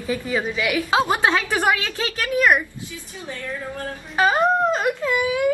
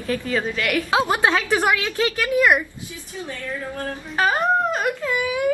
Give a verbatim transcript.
cake the other day. Oh, what the heck? There's already a cake in here. She's two layered or whatever. Oh, okay.